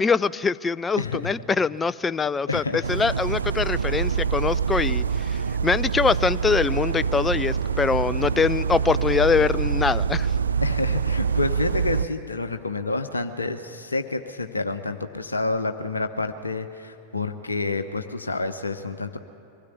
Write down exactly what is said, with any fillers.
amigos obsesionados con él, pero no sé nada. O sea, desde la, una que otra referencia conozco y me han dicho bastante del mundo y todo, y es, pero no tengo oportunidad de ver nada. Pues fíjate que sí, te lo recomiendo bastante. Sé que se te hará un tanto pesado la primera parte porque, pues tú sabes, es un tanto